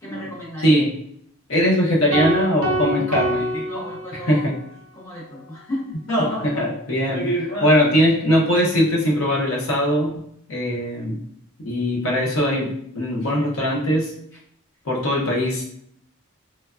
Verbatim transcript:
Sí. ¿Eres vegetariana o comes carne? Bien. Bueno, tienes, no puedes irte sin probar el asado. eh, y para eso hay mm, buenos restaurantes por todo el país.